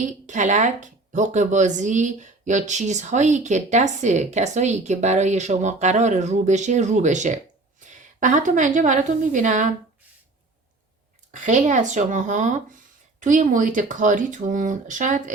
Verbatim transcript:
کلک، حقه‌بازی یا چیزهایی که دست کسایی که برای شما قرار رو بشه رو بشه. و حتی من اینجا براتون میبینم خیلی از شماها توی محیط کاریتون شاید